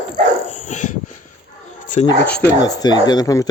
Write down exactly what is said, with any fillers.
Це ніби чотирнадцятий рік, я не пам'ятаю.